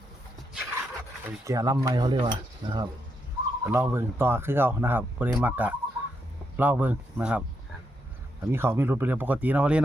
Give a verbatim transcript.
แกะลำไม้เขาเรียกว่านะครับลองเบิ่งต่อคือเขานะครับก็เลยมักกะลองเบิ่งนะครับมีเขามีรุดไปเรียนปกตินะเขาเรียน